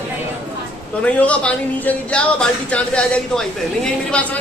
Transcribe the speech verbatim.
तो नहीं होगा, पानी नीचे गिर जाएगा, बाल्टी चांद पे आ जाएगी तो वहीं पे नहीं है मेरी बात।